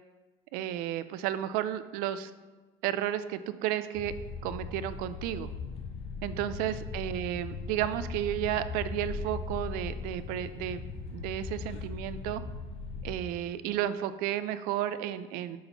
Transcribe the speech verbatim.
eh, pues, a lo mejor los errores que tú crees que cometieron contigo. Entonces, em, digamos que yo ya perdí el foco de de pre de de ese sentimiento, eh, y lo enfoqué mejor en en